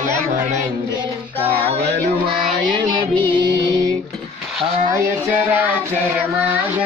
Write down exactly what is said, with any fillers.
മടങ്കിൽ കാവലുമായ നബി ആയ ചരാചരമായ